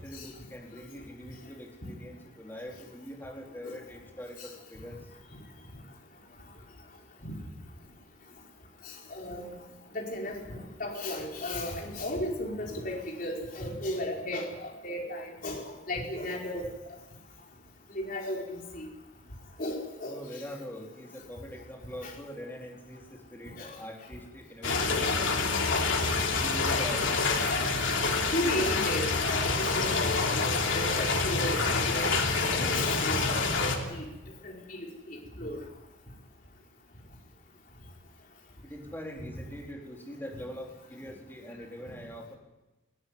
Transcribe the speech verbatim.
Tell book can bring in individual experience to life. Do you have a favorite historical figure? Uh, that's enough tough one. Uh, I'm always impressed by figures uh, who were ahead of their time, like Leonardo, Leonardo da Vinci. Oh, Leonardo is a perfect example of uh, Renaissance's spirit, artistic innovation. He really did. Different fields he explored. It's inspiring, isn't it, to see that level of curiosity and a divine eye of